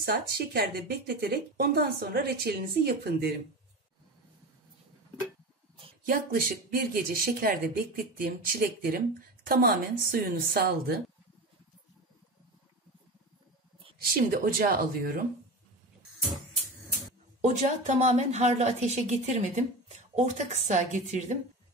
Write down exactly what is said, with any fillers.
saat şekerde bekleterek ondan sonra reçelinizi yapın derim. Yaklaşık bir gece şekerde beklettiğim çileklerim tamamen suyunu saldı. Şimdi ocağa alıyorum. Ocağı tamamen harlı ateşe getirmedim. Orta kısığa getirdim.